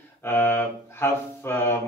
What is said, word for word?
uh, have uh,